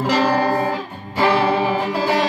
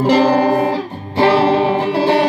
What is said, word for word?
(no speech)